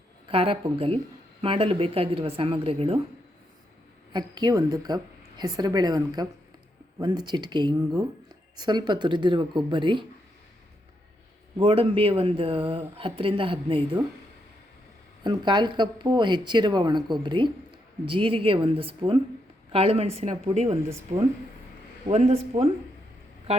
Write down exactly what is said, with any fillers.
ಖಾರ ಪೊಂಗಲ್ ಮಾಡಲು ಬೇಕಾಗಿರುವ ಸಾಮಗ್ರಿಗಳು: ಅಕ್ಕಿ ಒಂದು ಕಪ್, ಹೆಸರುಬೇಳೆ ಒಂದು ಕಪ್, ಒಂದು ಚಿಟಿಕೆ ಇಂಗು, ಸ್ವಲ್ಪ ತುರಿದಿರುವ ಕೊಬ್ಬರಿ, ಗೋಡಂಬಿ ಒಂದು ಹತ್ತರಿಂದ ಹದಿನೈದು, ಒಂದು ಕಾಲು ಕಪ್ಪು ಹೆಚ್ಚಿರುವ ಒಣಕೊಬ್ಬರಿ, ಜೀರಿಗೆ ಒಂದು ಸ್ಪೂನ್, ಕಾಳು ಮೆಣಸಿನ ಪುಡಿ ಒಂದು ಸ್ಪೂನ್, ಒಂದು ಸ್ಪೂನ್